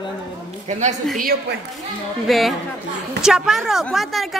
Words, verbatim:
Que no es su tío, pues. Ve. Chaparro, ¿cuántas